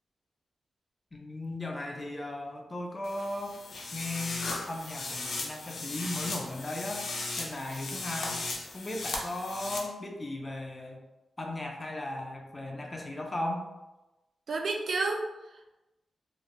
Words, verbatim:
Ừm, Dạo này thì ờ, tôi có nghe âm nhạc của nam ca sĩ mới nổi gần đây á, nên là hiếu thứ hai không biết bạn có biết gì về âm nhạc hay là về nam ca sĩ đó không? Tôi biết chứ.